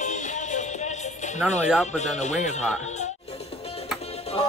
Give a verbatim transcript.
Not only that, but then the wing is hot.